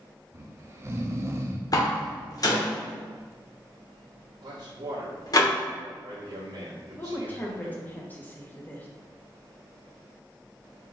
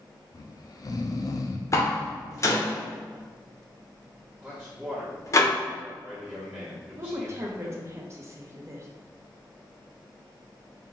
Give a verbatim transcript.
That's water by the young man. What would temperance and Pepsi say to this?